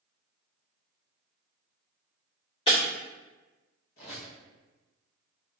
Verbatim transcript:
(no speech)